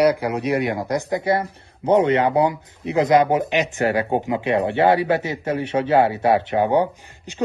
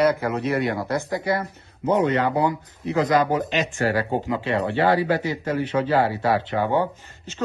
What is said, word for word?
el kell, hogy érjen a teszteken, valójában igazából egyszerre kopnak el a gyári betéttel és a gyári tárcsával, és